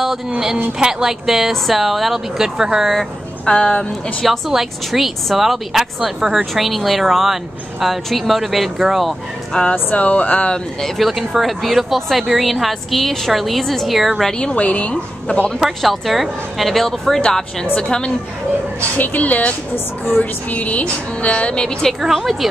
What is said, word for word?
And, and pet like this, so that'll be good for her. Um, and she also likes treats, so that'll be excellent for her training later on. Uh, treat motivated girl. Uh, so um, if you're looking for a beautiful Siberian Husky, Charlize is here ready and waiting, the Baldwin Park shelter, and available for adoption. So come and take a look at this gorgeous beauty and uh, maybe take her home with you.